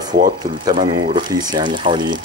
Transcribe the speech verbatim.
في واط ثمنه رخيص يعني حوالي